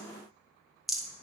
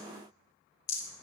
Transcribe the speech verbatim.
(no speech)